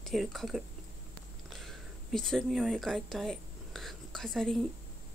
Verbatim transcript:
ている家具、湖を描いた絵、飾り